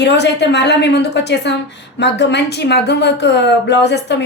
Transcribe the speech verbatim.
ఈరోజు అయితే మరలా మేము ముందుకు వచ్చేసాం మగ్గం మంచి మగ్గం వర్క్ బ్లౌజెస్తో